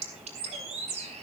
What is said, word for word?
(no speech)